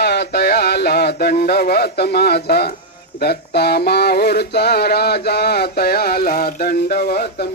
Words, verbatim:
तयाला दंडवत माझा दत्ता माऊरचा राजा तयाला दंडवत